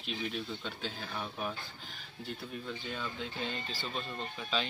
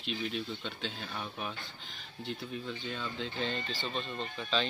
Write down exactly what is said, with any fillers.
की वीडियो को करते हैं आगाज़। जी तो व्यूअर्स जी आप देख रहे हैं कि सुबह सुबह का टाइम